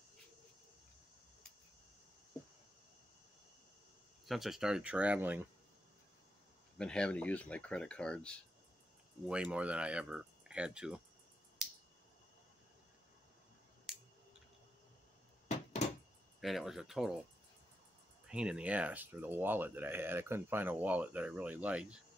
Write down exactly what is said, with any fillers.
Since I started traveling, I've been having to use my credit cards way more than I ever had to. And it was a total pain in the ass for the wallet that I had. I couldn't find a wallet that I really liked.